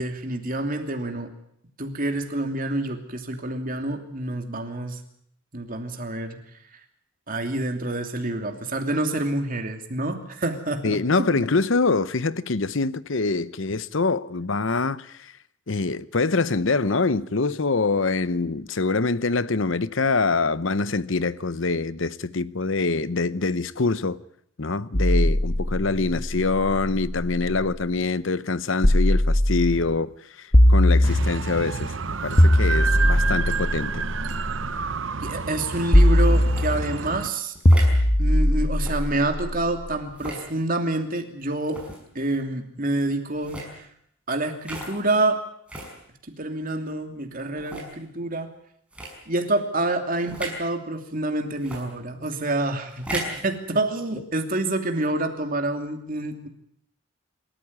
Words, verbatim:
Definitivamente, bueno, tú que eres colombiano y yo que soy colombiano, nos vamos, nos vamos a ver ahí dentro de ese libro, a pesar de no ser mujeres, ¿no? Eh, no, pero incluso fíjate que yo siento que, que esto va, eh, puede trascender, ¿no? Incluso en, seguramente en Latinoamérica van a sentir ecos de, de este tipo de, de, de discurso, ¿no? De un poco de la alienación y también el agotamiento, el cansancio y el fastidio con la existencia a veces. Me parece que es bastante potente. Es un libro que además, mm, o sea, me ha tocado tan profundamente. Yo eh, me dedico a la escritura, estoy terminando mi carrera en escritura y esto ha, ha impactado profundamente mi obra. O sea, esto, esto hizo que mi obra tomara un, un-